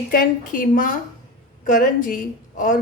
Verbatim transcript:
chicken कीमा, करंजी और